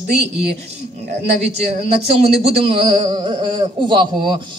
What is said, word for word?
І навіть на цьому не будемо увагу